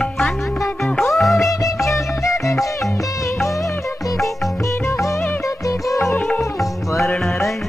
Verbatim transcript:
ವರ್ಣರಂಜಿತ